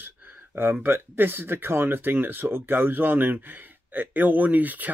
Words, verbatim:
Um, but this is the kind of thing that sort of goes on, and all in his